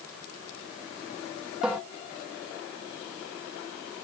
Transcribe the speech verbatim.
(no speech)